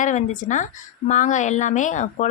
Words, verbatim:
நேரம் வந்துச்சுன்னா மாங்காய் எல்லாமே